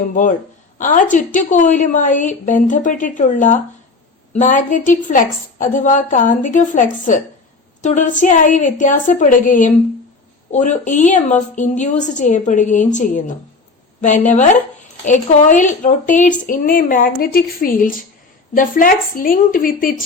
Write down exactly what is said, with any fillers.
ുമ്പോൾ ആ ചുറ്റുകോയിലുമായി ബന്ധപ്പെട്ടിട്ടുള്ള magnetic flux അഥവാ കാന്തിക ഫ്ലക്സ് തുടർച്ചയായി വ്യത്യാസപ്പെടുകയും ഒരു ഇ എം എഫ് ഇൻഡ്യൂസ് ചെയ്യപ്പെടുകയും ചെയ്യുന്നു. Whenever a coil rotates in a magnetic field, the flux linked with it